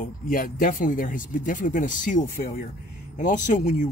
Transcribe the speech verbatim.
Yeah, definitely there has been, definitely been a seal failure. And also when you